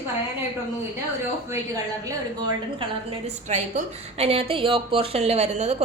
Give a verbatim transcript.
പറയാനായിട്ടൊന്നുമില്ല. ഒരു of white കളറിൽ ഒരു ഗോൾഡൻ കളറിൻ്റെ ഒരു സ്ട്രൈപ്പും അതിനകത്ത് യോക്ക് പോർഷനിൽ വരുന്നത്